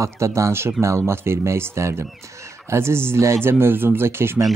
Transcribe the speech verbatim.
haqda danışıb məlumat vermək istərdim. Əziz izləyicə, mövzumuza keçməmişdən